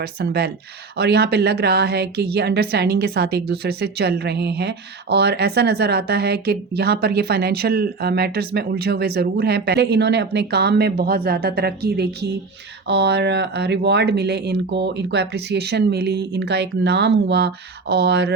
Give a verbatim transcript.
Person well और यहाँ पे लग रहा है कि ये अंडरस्टैंडिंग के साथ एक दूसरे से चल रहे हैं और ऐसा नज़र आता है कि यहाँ पर ये फाइनेंशियल मैटर्स में उलझे हुए ज़रूर हैं। पहले इन्होंने अपने काम में बहुत ज़्यादा तरक्की देखी और रिवॉर्ड मिले, इनको इनको एप्रिसिएशन मिली, इनका एक नाम हुआ और